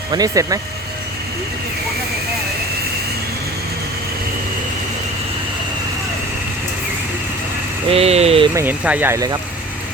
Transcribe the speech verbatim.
วันนี้เสร็จไหมเอ๊ไม่เห็นชายใหญ่เลยครับ